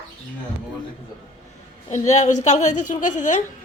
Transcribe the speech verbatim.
কালকে চুলকাইছে যে